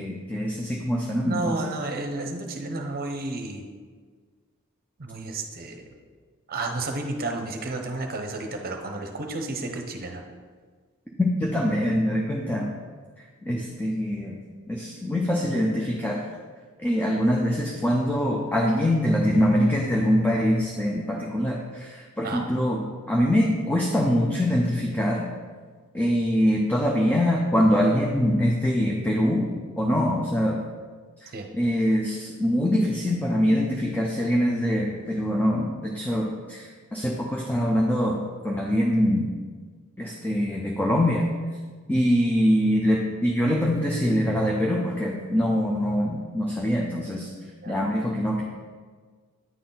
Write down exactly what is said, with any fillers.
¿Tienes así como suena No, entonces? no, el acento chileno es muy, muy este. Ah, no sabría imitarlo, ni siquiera lo tengo en la cabeza ahorita, pero cuando lo escucho sí sé que es chileno. Yo también me doy cuenta. Este, es muy fácil identificar eh, algunas veces cuando alguien de Latinoamérica es de algún país en particular. Por Ah, ejemplo, a mí me cuesta mucho identificar eh, todavía cuando alguien es de Perú o no. O sea, sí. es muy difícil para mí identificar si alguien es de Perú o no. De hecho, hace poco estaba hablando con alguien este, de Colombia y, le- y yo le pregunté si él era de Perú porque no, no, no sabía. Entonces ya me dijo que no,